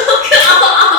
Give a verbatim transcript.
(no speech)